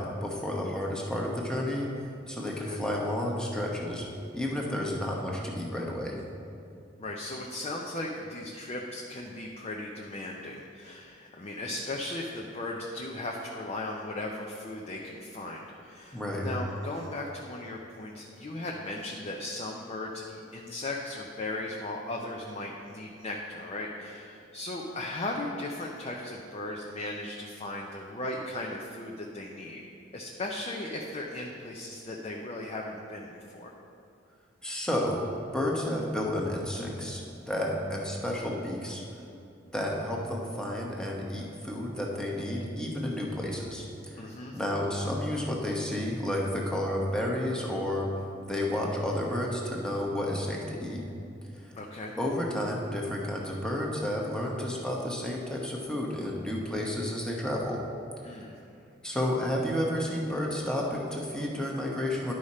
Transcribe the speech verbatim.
before the hardest part of the journey so they can fly long stretches, even if there's not much to eat right away. Right, so it sounds like these trips can be pretty demanding. I mean, especially if the birds do have to rely on whatever food they can find. Right. Now, going back to one of your points, you had mentioned that some birds eat insects or berries while others might need nectar, right? So how do different types of birds manage to find the right kind of food that they need, especially if they're in places that they really haven't been before? So, birds have built-in instincts that and special beaks that help them find and eat food that they need even in new places. Mm-hmm. Now, some use what they see, like the color of berries, or they watch other birds to know what is safe to eat. Okay. Over time, different kinds of birds have learned to spot the same types of food in new places as they travel. So, have you ever seen birds stopping to feed during migration when